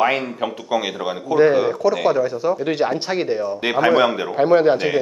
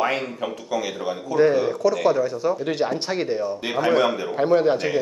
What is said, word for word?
와인 병뚜껑에 들어가는 코르크. 네, 코르크가 네. 들어가 있어서 얘도 이제 안착이 돼요. 네, 발 모양대로. 발 모양대로 안착이 네.